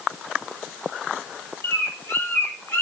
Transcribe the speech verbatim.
(no speech)